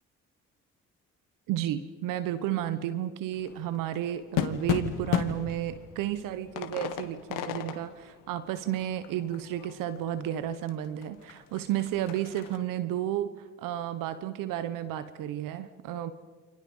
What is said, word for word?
जी, मैं बिल्कुल मानती हूँ कि हमारे अ, वेद पुराणों में कई सारी चीज़ें ऐसी लिखी हैं जिनका आपस में एक-दूसरे के साथ बहुत गहरा संबंध है। उसमें से अभी सिर्फ़ हमने दो अ, बातों के बारे में बात करी है। अ